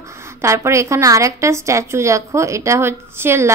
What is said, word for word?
তারপরে এখানে আরেকটা স্ট্যাচু দেখো, এটা হচ্ছে